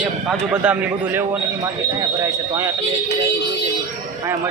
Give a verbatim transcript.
કાજુ બદામ ને બધું લેવું અને એ માર્કેટ અહીંયા ભરાય છે. તો અહીંયા તમે જોઈ લેજો અહીંયા